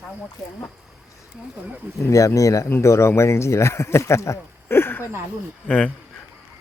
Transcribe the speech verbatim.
แบบนี้แหละมันโดดออกมาจริงๆแล้วต้องไปหนารุ่น